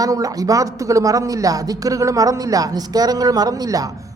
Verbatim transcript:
ുള്ള ഇബാദത്തുകൾ മറന്നില്ല, ദിക്റുകൾ മറന്നില്ല, നിസ്കാരങ്ങൾ മറന്നില്ല.